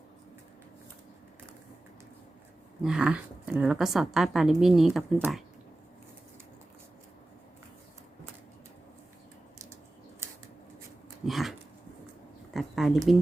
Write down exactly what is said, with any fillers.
นะคะแล้วเราก็สอดใต้ปลายริบบิ้นนี้กลับขึ้นไปนี่ค่ะตัดปลายริบบิ้น